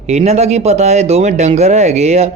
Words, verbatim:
ਇਹਨਾਂ ਦਾ ਕੀ ਪਤਾ ਇਹ ਦੋਵੇਂ ਡੰਗਰ ਹੈਗੇ ਆ